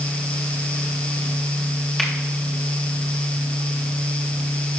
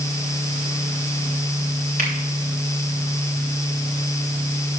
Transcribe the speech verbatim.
(no speech)